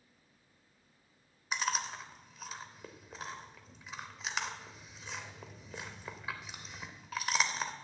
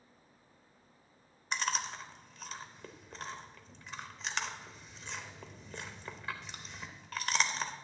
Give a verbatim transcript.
(no speech)